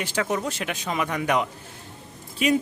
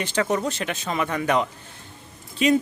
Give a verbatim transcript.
চেষ্টা করব সেটা সমাধান দেওয়া। কিন্তু